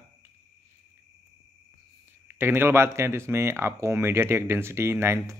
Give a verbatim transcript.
technical बात करें तो इसमें आपको मीडियाटेक डेंसिटी नाइन